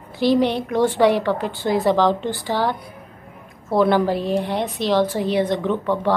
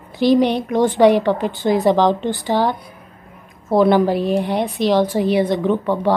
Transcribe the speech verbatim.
Three में close by A puppet show is about to start. Four number ये है सी also he has a group of